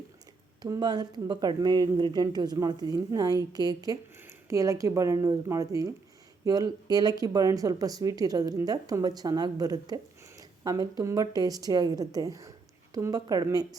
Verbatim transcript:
ತುಂಬ ಅಂದರೆ ತುಂಬ ಕಡಿಮೆ ಇಂಗ್ರೀಡಿಯೆಂಟ್ ಯೂಸ್ ಮಾಡ್ತಿದ್ದೀನಿ. ನಾನು ಈ ಕೇಕ್ಗೆ ಏಲಕ್ಕಿ ಬಾಳೆಹಣ್ಣು ಯೂಸ್ ಮಾಡ್ತಿದ್ದೀನಿ. ಏಲ್ ಏಲಕ್ಕಿ ಬಾಳೆಹಣ್ಣು ಸ್ವಲ್ಪ ಸ್ವೀಟ್ ಇರೋದ್ರಿಂದ ತುಂಬ ಚೆನ್ನಾಗಿ ಬರುತ್ತೆ. ಆಮೇಲೆ ತುಂಬ ಟೇಸ್ಟಿಯಾಗಿರುತ್ತೆ. ತುಂಬ ಕಡಿಮೆ